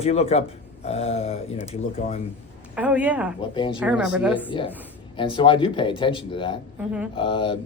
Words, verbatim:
If you look up, uh, you know, if you look on, oh yeah, what bands you I remember this. It, yeah, and so I do pay attention to that. Mm-hmm. Uh,